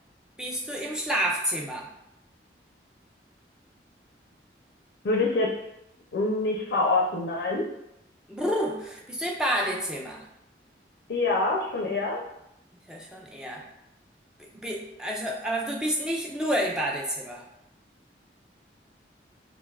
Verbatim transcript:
Bist du im Schlafzimmer? Würde ich jetzt nicht verorten, nein. Brr, bist du im Badezimmer? Ja, schon eher. Ja, schon eher. Bi- Also, aber du bist nicht nur im Badezimmer.